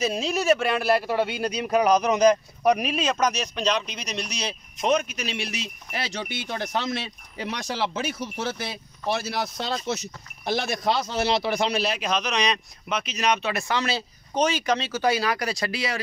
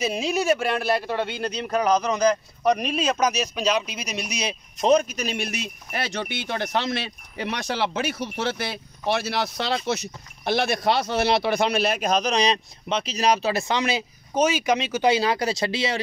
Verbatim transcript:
ਤੇ ਨੀਲੀ ਦੇ ਬ੍ਰਾਂਡ ਲੈ ਕੇ ਤੁਹਾਡਾ ਵੀਰ ਨਦੀਮ ਖਰੜ ਹਾਜ਼ਰ ਹੁੰਦਾ ਹੈ। ਔਰ ਨੀਲੀ ਆਪਣਾ ਦੇਸ਼ ਪੰਜਾਬ टीवी ਤੇ ਮਿਲਦੀ ਹੈ, ਹੋਰ ਕਿਤੇ ਨਹੀਂ ਮਿਲਦੀ। ਇਹ ਝੋਟੀ ਤੁਹਾਡੇ ਸਾਹਮਣੇ ਇਹ ਮਾਸ਼ਾਅੱਲਾ ਬੜੀ खूबसूरत है। और जनाब सारा कुछ अल्लाह के खास वजह तुहाडे सामने लैके हाज़र होए हैं। बाकी जनाब तुहाडे सामने कोई कमी कुताही ना कदे छड्डी है।